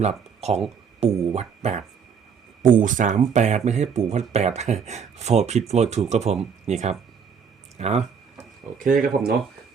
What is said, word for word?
หลับของปู่วัดแปดปู่สามแปดไม่ใช่ปู่วัดแปดโฟร์ผิดโฟร์ถูกครับผมนี่ครับเอาโอเคครับผมเนาะ